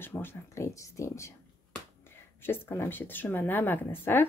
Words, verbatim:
Też można wkleić zdjęcie. Wszystko nam się trzyma na magnesach.